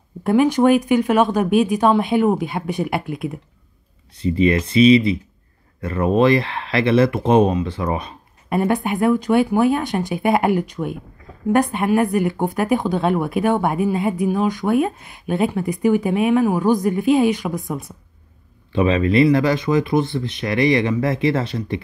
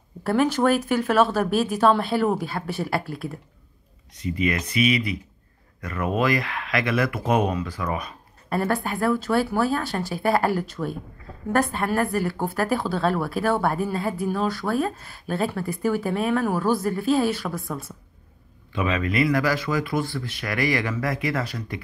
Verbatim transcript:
وكمان شوية فلفل اخضر بيدي طعم حلو وبيحبش الاكل كده. سيدي يا سيدي، الروايح حاجة لا تقاوم بصراحة. انا بس هزود شوية مية عشان شايفاها قلت شوية. بس هننزل الكفتة تاخد غلوة كده، وبعدين نهدي النار شوية لغاية ما تستوي تماما والرز اللي فيها يشرب الصلصة. طب اعملي لنا بقى شوية رز بالشعرية جنبها كده عشان تك